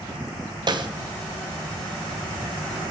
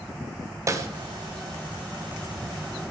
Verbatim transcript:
(no speech)